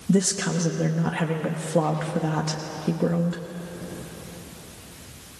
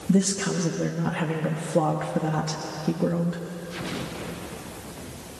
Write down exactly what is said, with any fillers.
This comes of their not having been flogged for that, he groaned.